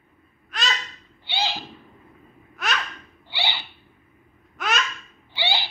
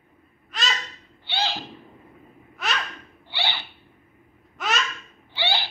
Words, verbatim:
(no speech)